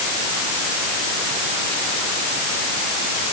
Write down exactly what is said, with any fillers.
(no speech)